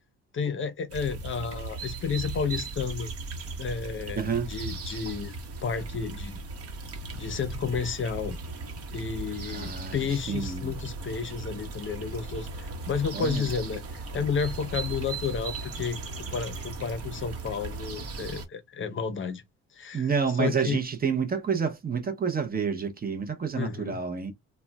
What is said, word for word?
Tem, é, é, a experiência paulistana é, Uhum. de, de parque, de, de centro comercial e Ai, peixes, sim. muitos peixes ali também é bem gostoso. Mas não posso Olha. dizer, né? É melhor focar no natural, porque comparar, comparar com São Paulo é, é- é maldade. Não, Só mas a que, gente tem muita coisa, muita coisa verde aqui, muita coisa uhum, natural, hein?